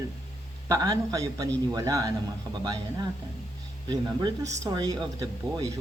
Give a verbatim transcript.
Paano kayo paniniwalaan ng mga kababayan natin? Remember the story of the boy who